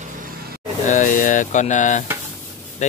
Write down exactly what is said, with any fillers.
Rồi còn đây